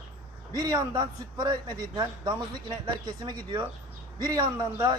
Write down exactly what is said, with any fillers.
Bir yandan süt para etmediğinden damızlık inekler kesime gidiyor. Bir yandan da